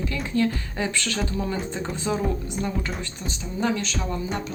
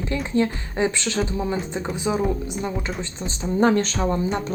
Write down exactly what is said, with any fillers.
Pięknie. Przyszedł moment tego wzoru, znowu czegoś coś tam namieszałam, naplątałam.